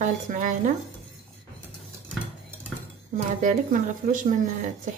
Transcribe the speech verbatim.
قالت معانا. ومع ذلك ما نغفلوش من التحمير.